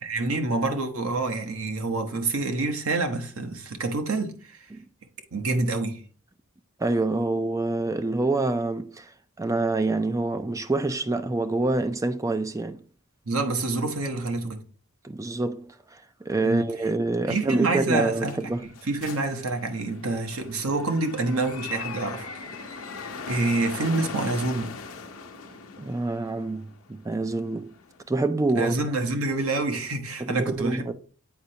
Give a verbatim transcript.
فاهمني؟ ما برضو اه يعني هو في في- ليه رسالة، بس بس كتوتال جامد قوي. ايوه، هو اللي هو انا يعني هو مش وحش، لا هو جواه انسان كويس يعني. بالظبط، بس الظروف هي اللي خلته كده. بالظبط. مم. آه، في افلام فيلم ايه عايز تانية اسالك بتحبها؟ عليه في فيلم عايز اسالك عليه انت ش... بس هو كوميدي قديم قوي، مش اي حد يعرفه. إيه فيلم اسمه ايظن. آه يا عم، ما يظن كنت بحبه. ايظن ايظن جميل قوي. كنت انا كنت بحبه من بحب فترة.